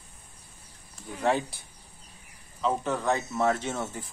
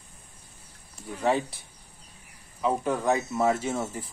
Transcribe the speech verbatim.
the right outer right margin of the